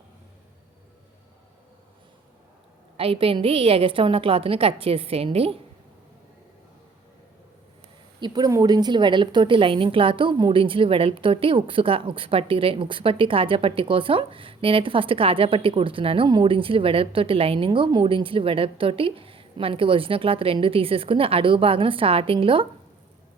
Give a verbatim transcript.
అయిపోయింది. ఈ ఎగస్ట్రా ఉన్న క్లాత్ని కట్ చేసేయండి. ఇప్పుడు మూడించులు వెడల్పుతోటి లైనింగ్ క్లాత్, మూడించులు వెడల్పుతోటి ఉక్సు కా ఉక్సు పట్టి ఉక్సు పట్టి కాజా పట్టి కోసం నేనైతే ఫస్ట్ కాజా పట్టి కుడుతున్నాను. మూడించులు వెడల్పుతోటి లైనింగ్, మూడించులు వెడల్పుతోటి మనకి ఒరిజినల్ క్లాత్ రెండు తీసేసుకుని అడుగు భాగం స్టార్టింగ్లో